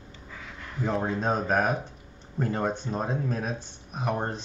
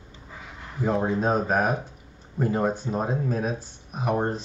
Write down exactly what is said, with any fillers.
We already know that. We know it's not in minutes, hours,